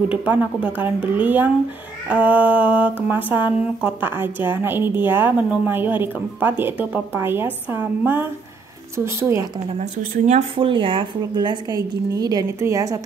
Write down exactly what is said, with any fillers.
Minggu depan aku bakalan beli yang uh, kemasan kotak aja. Nah ini dia menu mayo hari keempat, yaitu pepaya sama susu ya teman-teman. Susunya full ya, full gelas kayak gini, dan itu ya satu